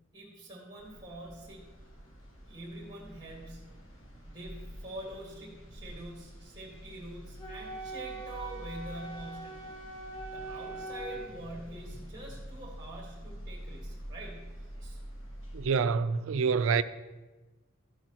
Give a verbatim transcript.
If someone falls sick, everyone helps. They follow strict schedules, safety rules, and check the weather constantly. The outside world is just too harsh to take risks, right? Yeah, you are right.